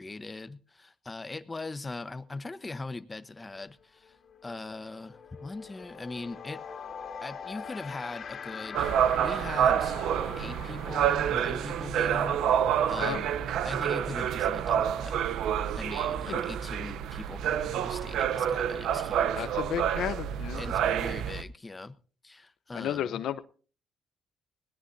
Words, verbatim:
created. Uh, it was, uh, I, I'm trying to think of how many beds it had. Uh, one, two, I mean, it, I, you could have had a good, we had eight people. Um, I think it could have just, I mean, like eighteen people who stayed at this time. That's a big cabin. It's very big, yeah. Um, I know there's a number.